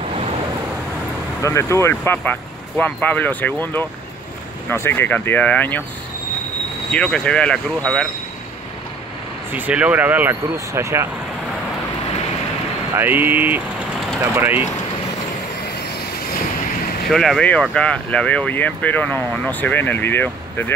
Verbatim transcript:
donde estuvo el Papa Juan Pablo segundo, no sé qué cantidad de años. Quiero que se vea la cruz, a ver si se logra ver la cruz allá. Ahí, está por ahí. Yo la veo acá, la veo bien, pero no, no se ve en el video. Tendría